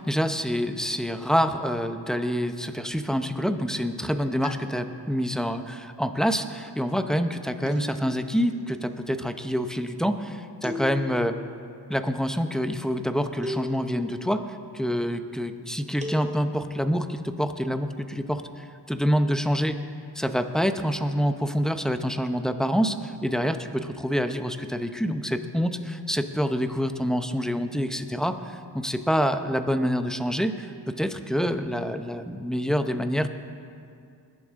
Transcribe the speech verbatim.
Déjà, c'est c'est rare, heu, d'aller se faire suivre par un psychologue, donc c'est une très bonne démarche que tu as mise en en place et on voit quand même que tu as quand même certains acquis, que tu as peut-être acquis au fil du temps. Tu as quand même, heu, la compréhension qu'il faut d'abord que le changement vienne de toi, que que si quelqu'un, peu importe l'amour qu'il te porte et l'amour que tu lui portes, te demande de changer, ça va pas être un changement en profondeur, ça va être un changement d'apparence et derrière tu peux te retrouver à vivre ce que tu as vécu, donc cette honte, cette peur de découvrir ton mensonge et honter et cetera. Donc c'est pas la bonne manière de changer. Peut-être que la la meilleure des manières